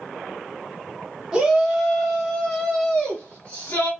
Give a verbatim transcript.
So